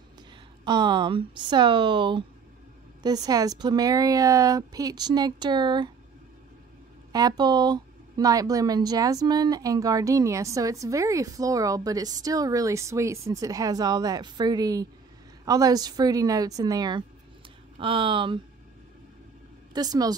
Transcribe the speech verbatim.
Um, so this has plumeria, peach nectar, apple, night bloom and jasmine, and gardenia. So it's very floral, but it's still really sweet since it has all that fruity, all those fruity notes in there. Um, this smells